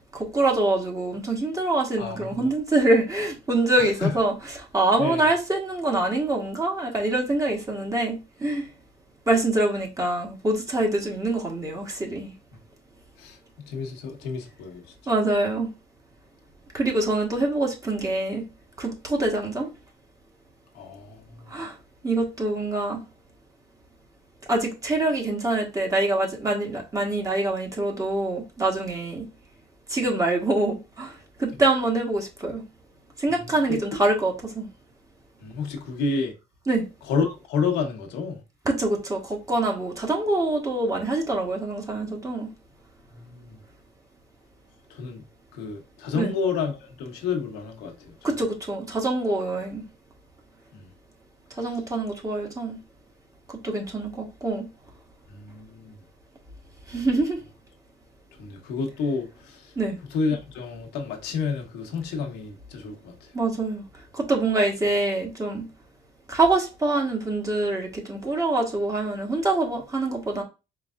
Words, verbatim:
거꾸라져가지고 엄청 힘들어하시는 아. 그런 콘텐츠를 본 적이 있어서 아, 아무나 네. 할 수 있는 건 아닌 건가? 약간 이런 생각이 있었는데 말씀 들어보니까 보드 차이도 좀 있는 것 같네요, 확실히. 재밌어, 재밌어 보여요, 진짜. 맞아요. 그리고 저는 또 해보고 싶은 게 국토대장정? 어... 이것도 뭔가 아직 체력이 괜찮을 때 나이가 많이, 많이 나이가 많이 들어도 나중에 지금 말고 그때 한번 해보고 싶어요. 생각하는 게 좀 다를 것 같아서. 혹시 그게 네. 걸어, 걸어가는 거죠? 그쵸 그쵸. 걷거나 뭐 자전거도 많이 하시더라고요, 자전거 타면서도. 저는 그 자전거라면 네. 좀 시도해볼 만할 것 같아요. 그쵸 그쵸. 자전거 여행. 음. 자전거 타는 거 좋아해서 그것도 괜찮을 것 같고. 음. 좋네요. 그것도 네. 국토대장정 딱 마치면은 그 성취감이 진짜 좋을 것 같아요. 맞아요. 그것도 뭔가 이제 좀 하고 싶어 하는 분들을 이렇게 좀 꾸려가지고 하면은 혼자서 하는 것보다